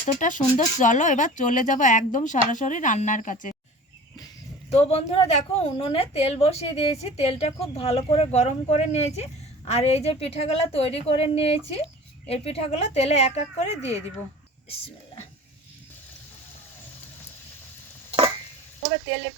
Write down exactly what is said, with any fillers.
কতটা সুন্দর। চলো এবার চলে যাব একদম সরাসরি রান্নার কাছে। তো বন্ধুরা দেখো উনুনে তেল বসিয়ে দিয়েছি, তেলটা খুব ভালো করে গরম করে নিয়েছি। আর এই যে পিঠাগুলো তৈরি করে নিয়েছি, এই পিঠাগুলো তেলে এক এক করে দিয়ে দিব। বিসমিল্লাহ। তবে তেল